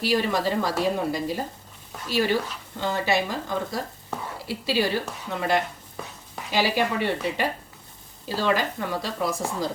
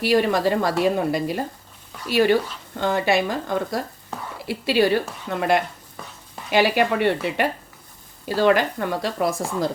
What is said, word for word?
ഈ ഒരു മധുരം മതിയെന്നുണ്ടെങ്കിൽ ഈ ഒരു ടൈം അവർക്ക് ഇത്തിരി ഒരു നമ്മുടെ ഏലക്കാപ്പൊടി ഇട്ടിട്ട് ഇതോടെ നമുക്ക് പ്രോസസ്സ് നിർത്താം.